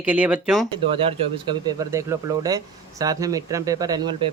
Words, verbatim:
के लिए बच्चों दो हज़ार चौबीस का भी पेपर देख लो अपलोड है, साथ में mid term paper, annual paper